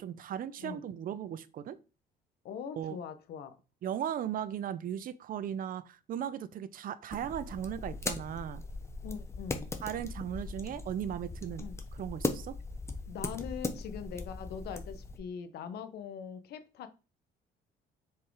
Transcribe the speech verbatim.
좀 다른 취향도 응. 물어보고 싶거든? 어, 어, 좋아, 좋아. 영화 음악이나 뮤지컬이나 음악에도 되게 자, 다양한 장르가 있잖아. 응, 응, 다른 장르 중에 언니 마음에 드는 응. 그런 거 있었어? 나는 지금 내가 너도 알다시피 남아공 케이팝